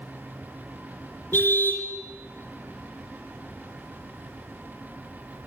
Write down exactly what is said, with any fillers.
(no speech)